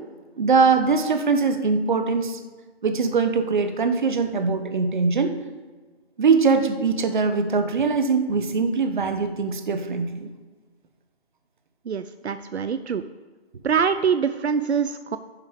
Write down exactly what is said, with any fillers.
The this difference is importance, which is going to create confusion about intention. We judge each other without realizing we simply value things differently. Yes, that's very true. Priority differences